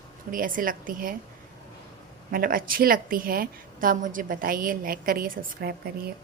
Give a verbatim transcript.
थोड़ी ऐसे लगती है, मतलब अच्छी लगती है तो आप मुझे बताइए, लाइक करिए, सब्सक्राइब करिए।